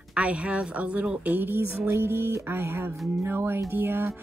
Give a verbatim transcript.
I have a little eighties lady. I have no idea.